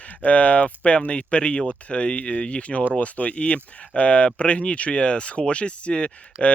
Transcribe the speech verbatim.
в певний період їхнього росту і пригнічує схожість